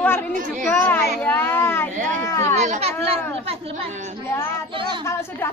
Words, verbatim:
Keluar ini juga ya. Ya. Lepas, lepas, lepas. Ya, terus kalau sudah